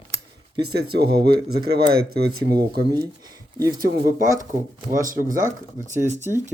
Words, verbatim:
Після цього ви закриваєте оцим локом її. І в цьому випадку ваш рюкзак до цієї стійки